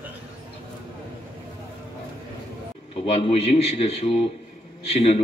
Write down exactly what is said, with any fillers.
ꯊꯧꯕꯥꯜ ꯃꯣꯏꯖꯤꯡꯁꯤꯗꯁꯨ ꯁꯤꯟꯅ